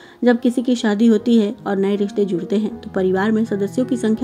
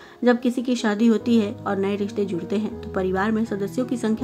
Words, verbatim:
जब किसी की शादी होती है और नए रिश्ते जुड़ते हैं तो परिवार में सदस्यों की संख्या